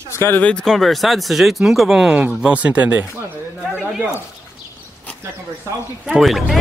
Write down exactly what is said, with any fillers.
Os caras, ao invés de conversar desse jeito, nunca vão, vão se entender. Mano, na verdade, ó. Quer conversar? O que que tá? William.